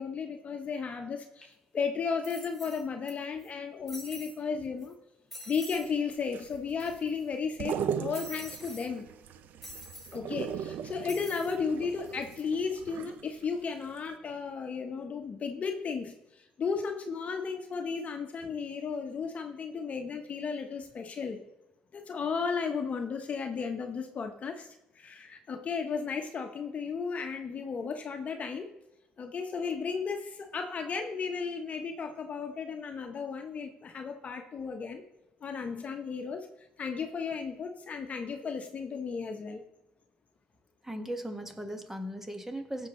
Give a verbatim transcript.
only because they have this patriotism for the motherland, and only because you know we can feel safe. So we are feeling very safe, all thanks to them. Okay, so it is our duty to at least, you know, if you cannot, uh, you know, do big, big things, do some small things for these unsung heroes, do something to make them feel a little special. That's all I would want to say at the end of this podcast. Okay, it was nice talking to you, and we overshot the time. Okay, so we'll bring this up again. We will maybe talk about it in another one. We'll have a part two again on unsung heroes. Thank you for your inputs, and thank you for listening to me as well. Thank you so much for this conversation. It was